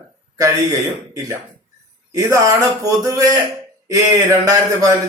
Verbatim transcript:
കഴിയുകയും ഇല്ല. ഇതാണ് പൊതുവെ ഈ രണ്ടായിരത്തി പതിനഞ്ച്